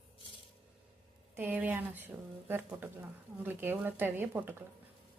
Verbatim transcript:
தேவையான சுகர் போட்டுக்கலாம். உங்களுக்கு எவ்வளோ தேவையோ போட்டுக்கலாம்.